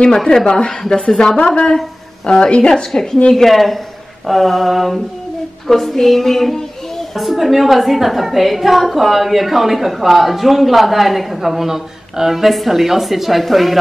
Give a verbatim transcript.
Njima treba da se zabave, igračke, knjige, kostimi. Super mi je ova zidna tapeta koja je kao nekakva džungla, daje nekakav ono veseli osjećaj, to igra.